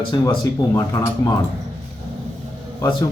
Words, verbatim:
ਸਿੰਘ ਵਾਸੀ ਭੂਮਾ ਥਾਣਾ ਘਮਾਣ ਪਾਸਿਓਂ